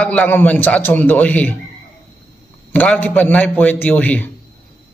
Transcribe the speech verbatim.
lang man cha chom do hi gal ki pan nai poe tiu hi